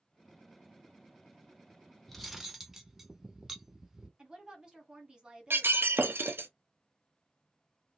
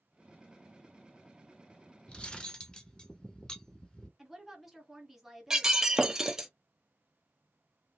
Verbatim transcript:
And what about Mister Hornby's liability?